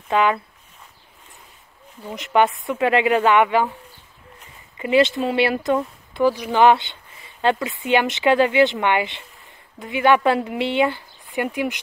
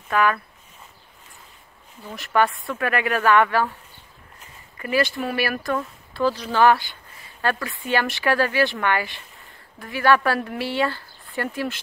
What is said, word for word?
desfrutar de um espaço super agradável que neste momento todos nós apreciamos cada vez mais. Devido à pandemia, sentimos